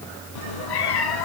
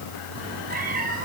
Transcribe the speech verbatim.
(no speech)